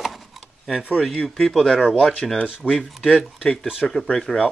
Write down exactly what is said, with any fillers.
And for you people that are watching us, we did take the circuit breaker out